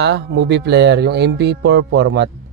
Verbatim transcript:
movie player, yung M P four format.